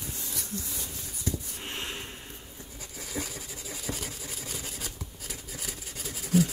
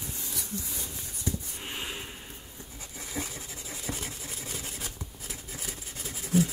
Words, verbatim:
(no speech)